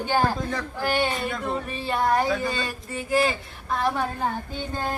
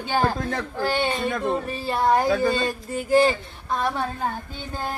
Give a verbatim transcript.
দুলিয়ায় একদিকে আমার নাতিনে